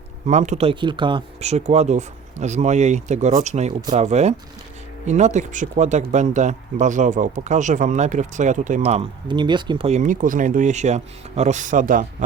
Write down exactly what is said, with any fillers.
Mam tutaj kilka przykładów z mojej tegorocznej uprawy i na tych przykładach będę bazował. Pokażę Wam najpierw, co ja tutaj mam. W niebieskim pojemniku znajduje się rozsada